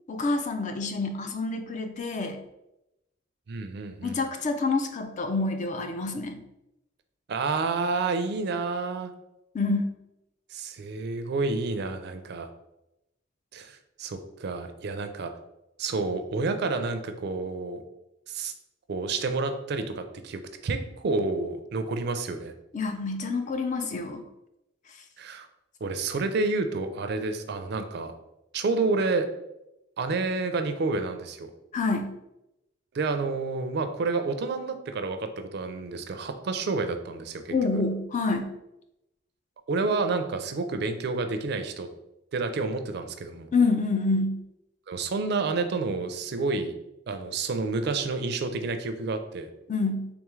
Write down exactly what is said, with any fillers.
お母さんが一緒に遊んでくれて、うんうんうめちゃくん。ちゃ楽しかった思い出はありますね。ああ、いいなー。うん。すごいいいな、なんか。そっか。いや、なんか、そう、親からなんかこう、すこうしてもらったりとかって記憶って結構残りますよね。いや、めっちゃ残りますよ。俺、それで言うと、あれです。あの、なんか、ちょうど俺、姉がにこ上なんですよ。はい。で、あの、まあ、これが大人になってから分かったことなんですけど、発達障害だったんですよ、結局。おうおう、はい。俺はなんかすごく勉強ができない人ってだけ思ってたんですけども、うんうんでもそんな姉とのすごい、あの、その昔の印象的な記憶があって、うん。うん。